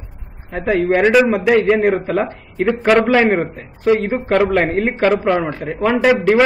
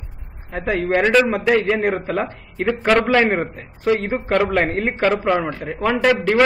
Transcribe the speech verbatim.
ಆಯ್ತಾ. ಇವೆರಡರ ಮಧ್ಯೆ ಇದೇನಿರುತ್ತಲ್ಲ ಇದು ಕರ್ವ್ ಲೈನ್ ಇರುತ್ತೆ. ಸೊ ಇದು ಕರ್ವ್ ಲೈನ್, ಇಲ್ಲಿ ಕರ್ವ್ ಪ್ರಾಬ್ಲಮ್ ಮಾಡ್ತಾರೆ. One type divide